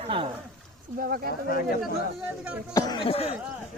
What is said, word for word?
বাবা